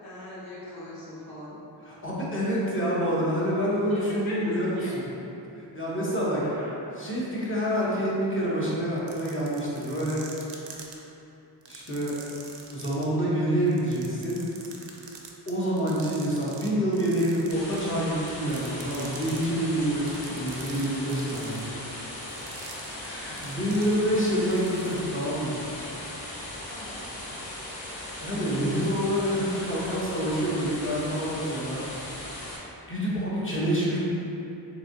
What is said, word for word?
Eee, yakalanırsın falan. Abi evet ya bu arada hani ben de onu düşündüm biliyor musun? Ya mesela bak şey fikri her erkeğin bir kere başına aklına gelmiştir. Böyle işte zamanda geriye gideceksin. O zaman işte mesela bin yıl geriye gidip orta çağ gittin ya. Bu iki bin yıl bin yıl beş yıl tamam mı? Yani benim zamanlar önce kalkan savaşı, büyüklerden falan sonra gidip abi çeleşmek